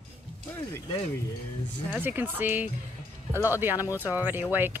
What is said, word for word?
Where is it? There he is. As you can see, a lot of the animals are already awake